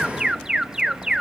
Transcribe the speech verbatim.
(no speech)